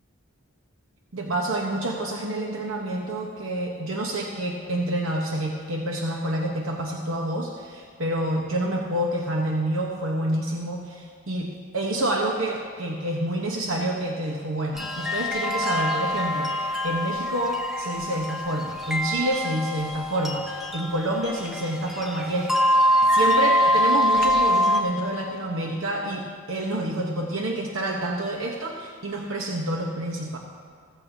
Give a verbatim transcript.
De paso, hay muchas cosas en el entrenamiento que yo no sé qué entrenador, o sea, qué, qué persona fue la que te capacitó a vos, pero yo no me puedo quejar del mío, fue buenísimo. Y e hizo algo que, que, que es muy necesario, que te dijo, bueno, ustedes tienen que saber, por ejemplo, en México se dice de esta forma, en Chile se dice de esta forma, en Colombia se dice de esta forma. Y es- siempre tenemos muchos modismos dentro de Latinoamérica y él nos dijo, tipo, tienen que estar al tanto de esto y nos presentó lo principal.